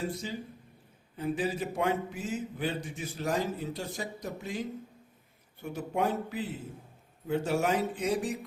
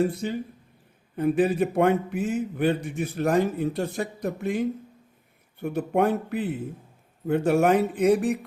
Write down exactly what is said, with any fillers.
pencil, and there is a point P where this line intersects the plane. So the point P where the line A B